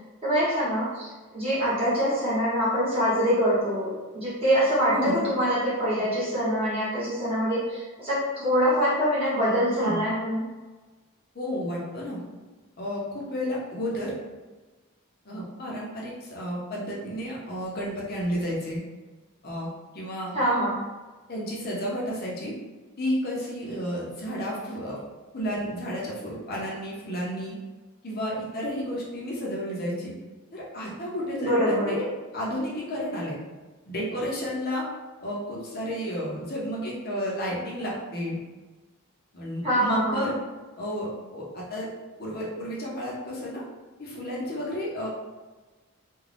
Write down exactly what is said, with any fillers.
तर मला एक सांगा, जे आताच्या सणांना आपण साजरे करतो, म्हणजे ते असं वाटतं का हं. तुम्हाला, की पहिल्याचे सण आणि आताच्या सणामध्ये असा थोडाफार का होईना बदल झालाय म्हणून? हो, वाटतो ना. अ, खूप वेळेला अगोदर अ, पारंपरिक स अ, पद्धतीने अ, गणपती आणले जायचे अ, किंवा हां, हां. त्यांची सजावट असायची. ती कशी अ, झाडा फु अ, फुलां झाडाच्या फु पानांनी, फुलांनी किंवा इतरही गोष्टींनी सजवली जायची. तर आता कुठेतरी ना ते बरोबर. आधुनिकीकरण आलंय. डेकोरेशनला अ, खूप सारे अ, झगमगीत अ, लाइटिंग लागते. अन् हां, हां, हां. नंबर अ, ओ आता पूर्व पूर्वीच्या काळात कसं ना, की फुलांची वगैरे अ